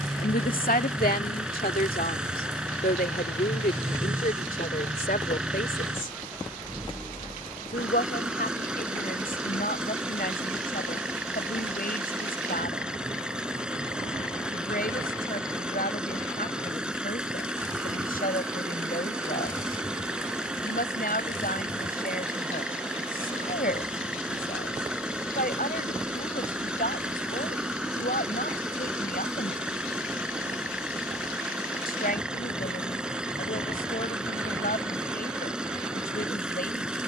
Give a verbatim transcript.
and with the sight of them in each other's arms, though they had wounded and injured each other in several places. Through what unhappy ignorance in not recognizing each other have we waged this battle? The bravest Turk would rather be captain of Persia than we shall have put in those walls. We must now resign to share to her. Sir, he says, if I uttered the foolish and thoughtless word, you ought not to take me up on it. Strength and women, I will restore to him the love and hatred which were his lady.